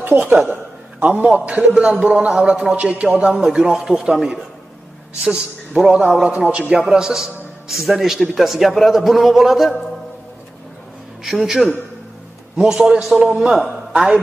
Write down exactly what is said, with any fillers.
to'xtadi. Ammo tili bilan birovning avratini ochayotgan odammi gunoh to'xtamaydi. Siz birovning avratini ochib gapirasiz, sizdan eshitib bittasi gapiradi, bu nima bo'ladi? Shuning uchun Muso alayhisalomni ayb